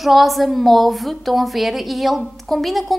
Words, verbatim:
rosa mauve, estão a ver, e ele combina com